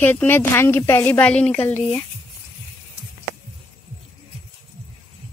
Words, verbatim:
खेत में धान की पहली बाली निकल रही है।